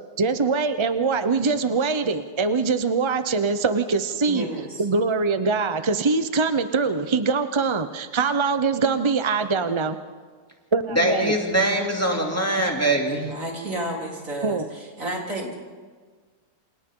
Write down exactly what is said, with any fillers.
Just wait and watch. We just waiting and we just watching it so we can see the Yes. glory of God because he's coming through. He gonna come. How long it's gonna be, I don't know. But I'm That ready. his name is on the line, baby. Like he always does. And I think